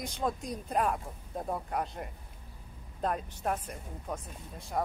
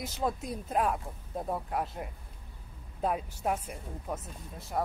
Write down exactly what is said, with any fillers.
išlo tim tragom da dokaže da šta se u poslednjih dešava.